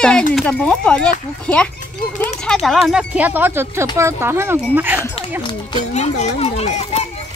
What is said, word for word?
哎，你这帮包也不开，你参加了那开早就这不打上那个嘛。嗯，对，俺到了，你到了。